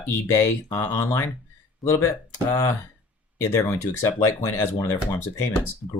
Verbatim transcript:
eBay uh, online a little bit. Uh, yeah, they're going to accept Litecoin as one of their forms of payments.